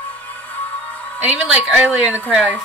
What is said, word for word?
And even like earlier in the choreography,